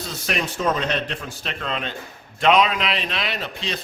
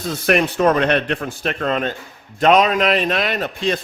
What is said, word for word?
This is the same store, but it had a different sticker on it. one dollar ninety-nine, a P S